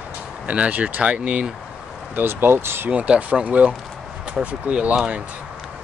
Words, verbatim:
And as you're tightening those bolts, you want that front wheel perfectly aligned.